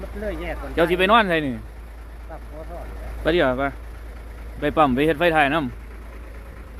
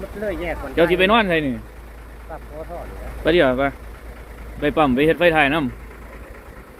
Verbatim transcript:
เดี๋ยวที่ไปนอนใช่นี่ไปเดี๋ยวไปไปปั๊มไปเฮ็ดไฟถ่ายน้